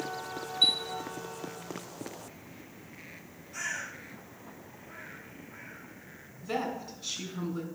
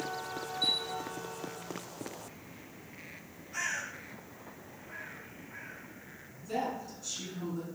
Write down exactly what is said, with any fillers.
That, she humbly